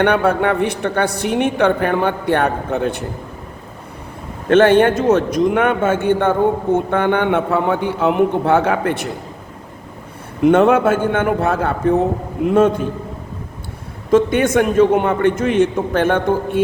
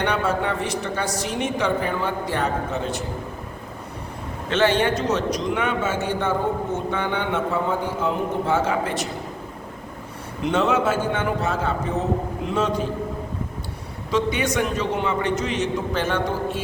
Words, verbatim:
એના ભાગના વીસ ટકા સીની તરફેણમાં ત્યાગ કરે છે. એટલે અહીંયા જુઓ, જૂના ભાગીદારો પોતાના નફામાંથી અમુક ભાગ આપે છે, નવા ભાગીદારનો ભાગ આપ્યો નથી. તો તે સંજોગોમાં આપણે જોઈએ તો પહેલાં તો એ